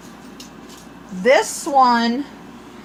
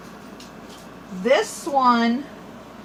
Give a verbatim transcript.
This one